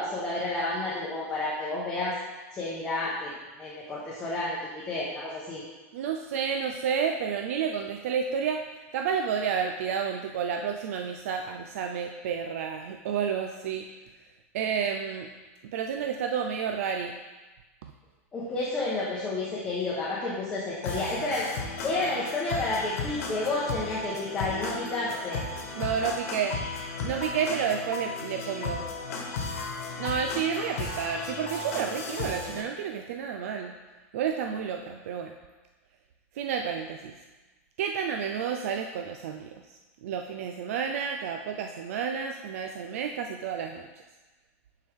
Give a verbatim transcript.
soldadera la banda, tipo, como para que vos veas, che, mirá, que me, me corté sola, no te invité, una cosa así. No sé, no sé, pero ni le contesté la historia. Capaz le podría haber tirado un tipo, la próxima avisa, avísame, perra, o algo así. Eh, pero siento que está todo medio raro. Es que eso es lo que yo hubiese querido, capaz que puso esa historia. Esa era, era la historia para que pique, vos tenías que picar y no picaste. No, no piqué. No piqué, pero después le, le pongo. No, sí, le voy a picar. Sí, porque yo la re quiero a la china, no quiero que esté nada mal. Igual está muy loca, pero bueno. Fin del paréntesis. ¿Qué tan a menudo sales con los amigos? Los fines de semana, cada pocas semanas, una vez al mes, casi todas las noches.